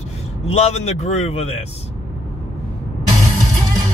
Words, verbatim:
Loving the groove of this.